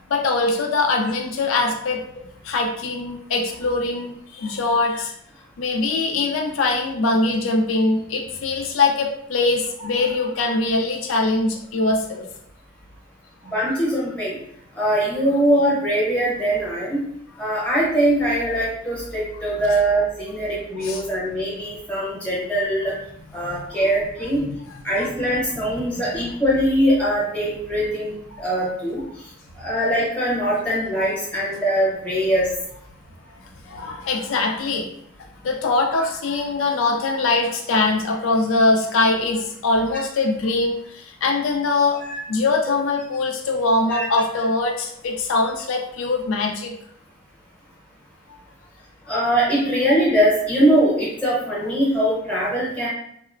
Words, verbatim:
but also the adventure aspect, hiking, exploring, jogs, maybe even trying bungee jumping. It feels like a place where you can really challenge yourself. Bungee jumping. Uh, you are braver than I am. Uh, I think I like to stick to the scenic views and maybe some gentle uh, kayaking. Iceland sounds equally uh, take breathing uh, too, uh, like uh, Northern Lights and uh, Greyes. Exactly. The thought of seeing the northern lights dance across the sky is almost a dream, and then the geothermal pools to warm up afterwards. It sounds like pure magic. Uh, it really does. You know, it's a funny how travel can